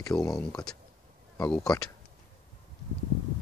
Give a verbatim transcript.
jó magunkat, magukat.